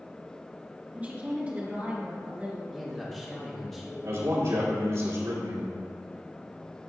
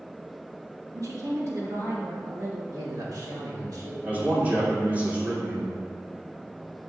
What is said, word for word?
and she came into the drawing room a little pale. Yes, showing her shoes. As one Japanese has written,